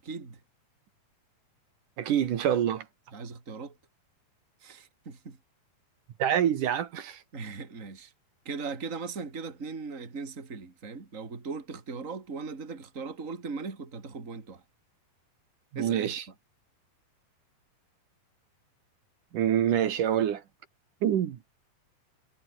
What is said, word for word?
اكيد. اكيد ان شاء الله. مش عايز اختيارات. انت عايز يا عم. ماشي. كده كده مثلا كده اتنين اتنين صفر ليك، فاهم؟ لو كنت قلت اختيارات وانا اديتك اختيارات وقلت المريخ كنت هتاخد بوينت واحد. اسأل انت ماشي. بقى. ماشي اقول لك.